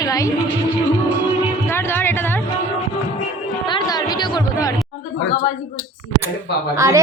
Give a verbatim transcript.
ভাই ধর ধর এটা ধর ধর ধর ভিডিও করবো ধর আরে